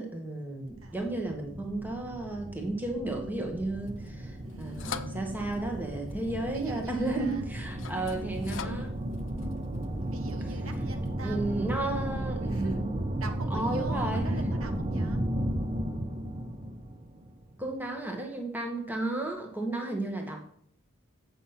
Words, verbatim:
Ừm, giống như là mình không có kiểm chứng được, ví dụ như, ờ, sao sao đó về thế Ví giới, dụ ơ, tâm như linh, là ờ, thì nó ví dụ như đắc nhân tâm, Ừm, nó đọc không có ờ, đúng vô, rồi. bên đó Linh có đọc hông vậy? Cuốn đó hả? Đắc Nhân Tâm có, cuốn đó hình như là đọc